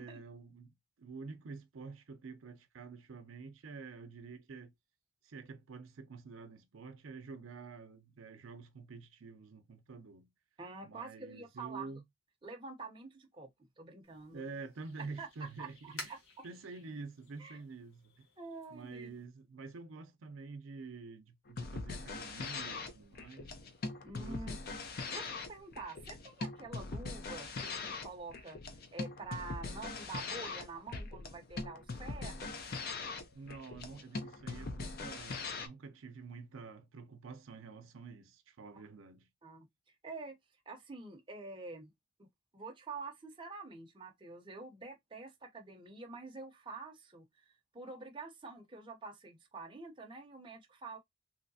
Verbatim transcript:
É, o o único esporte que eu tenho praticado ultimamente é, eu diria que é, se é que pode ser considerado um esporte, é jogar é, jogos competitivos no computador. Ah, quase que eu ia Mas falar eu, levantamento de copo. Tô brincando. é, também, também, pensei nisso, pensei nisso. Ai, Deus. Mas, mas eu gosto também de, de, de fazer academia e tudo mais. E Hum, você? deixa eu te perguntar, você tem aquela luva que a gente coloca é, para não dar bolha na mão quando vai pegar os ferros? Não, eu não, isso aí eu nunca, nunca tive muita preocupação em relação a isso, te falar a verdade. Ah, é, assim, é, vou te falar sinceramente, Matheus, eu detesto academia, mas eu faço por obrigação, porque eu já passei dos quarenta, né? E o médico fala